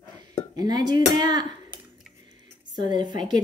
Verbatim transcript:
And I do that so that if I get